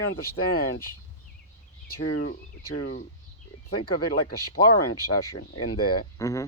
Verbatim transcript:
understands to to think of it like a sparring session in there. Mm-hmm.